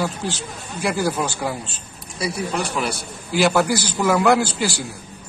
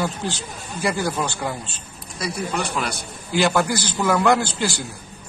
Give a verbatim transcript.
Να του πεις γιατί δεν φοράς κράνος. Πολλές φορές. Οι απαντήσεις που λαμβάνεις ποιες είναι?